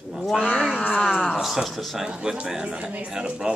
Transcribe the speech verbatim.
Wow. My sister sings with me, and I had a brother.